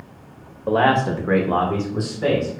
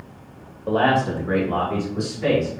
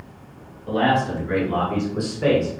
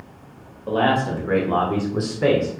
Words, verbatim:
The last of the great lobbies was space.